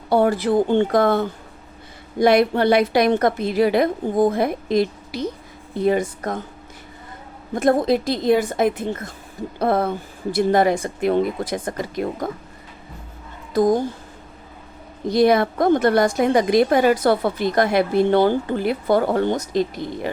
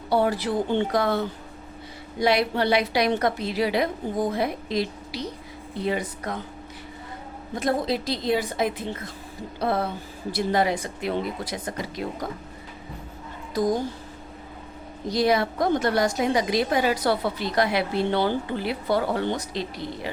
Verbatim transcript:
और जो उनका लाइफ लाइफ टाइम का पीरियड है वो है एट्टी ईयर्स का, मतलब वो एट्टी ईयर्स आई थिंक ज़िंदा रह सकते होंगे, कुछ ऐसा करके होगा। तो ये है आपका मतलब last line, the grey parrots of Africa have been known to live for almost eighty years.